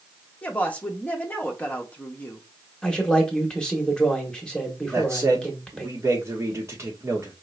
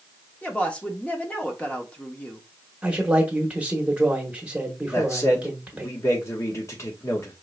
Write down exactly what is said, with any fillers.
Your boss would never know it got out through you. I should like you to see the drawing, she said, before that I said, begin to paint. We beg the reader to take note of